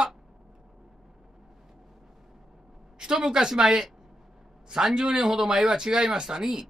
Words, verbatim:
一昔前、さんじゅうねんほど前は違いましたね。